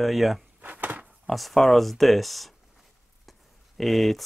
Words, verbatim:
Uh, yeah, as far as this, it's